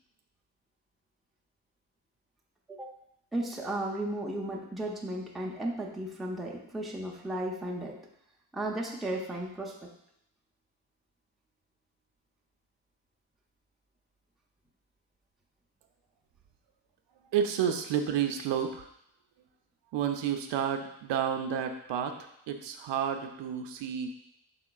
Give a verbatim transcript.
It's uh, remove human judgment and empathy from the equation of life and death. Uh, that's a terrifying prospect. It's a slippery slope. Once you start down that path, it's hard to see